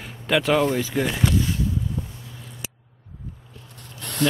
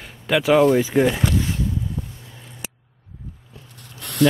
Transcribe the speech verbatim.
That's always good.